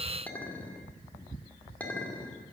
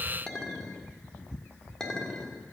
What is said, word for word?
(no speech)